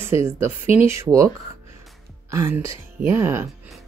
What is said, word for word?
This is the finished work, and yeah,